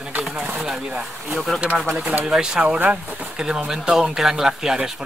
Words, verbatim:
Tiene que ir una vez en la vida. Y yo creo que más vale que la viváis ahora, que de momento aún quedan glaciares.